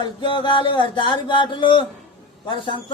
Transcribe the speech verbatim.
ఉద్యోగాలు, వారి దారి బాటలు, వారి సంత